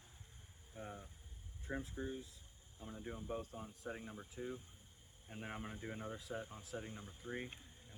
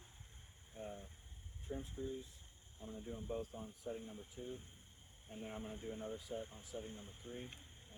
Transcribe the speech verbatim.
uh, trim screws. I'm going to do them both on setting number two, and then I'm going to do another set on setting number three.